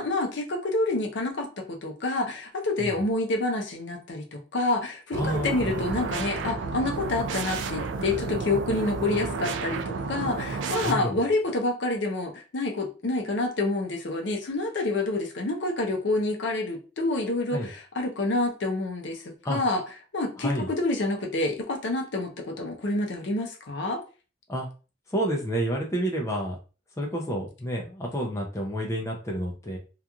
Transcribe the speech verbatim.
まあ、計画通りにいかなかったことが、後でうん。思い出話になったりとか、振り返ってみるとなんかね、あ、あんなことあったなって言って、ちょっと記憶に残りやすかったりとか、まあ、うん。悪いことばっかりでもないこないかなって思うんですがね、そのあたりはどうですか？何回か旅行に行かれると、いろいろはい。あるかなって思うんですあ、が、まあ、計はい。画通りじゃなくて良かったなって思ったこともこれまでありますか？あ、そうですね、言われてみれば、それこそね、後になって思い出になってるのって